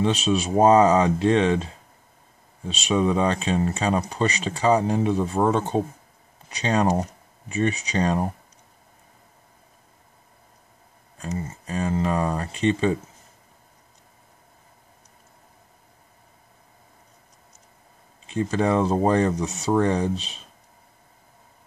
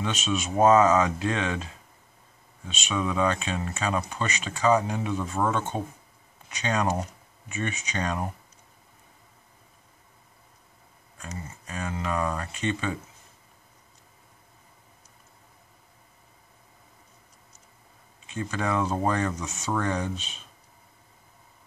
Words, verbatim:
This is why I did, is so that I can kind of push the cotton into the vertical channel, juice channel, and, and uh, keep it keep it out of the way of the threads.